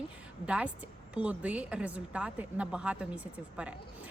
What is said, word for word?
дасть плоди, результати на багато місяців вперед.